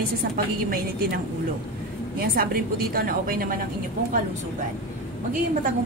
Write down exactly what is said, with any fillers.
isa sa pagiging mainitin ng ulo. Yan, sabi rin po dito na okay naman ang inyo pong kalusugan. Magiging matagumpay